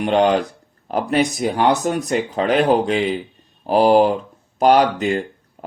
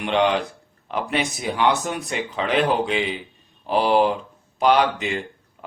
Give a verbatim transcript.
यमराज अपने सिंहासन से खड़े हो गए और पाद्य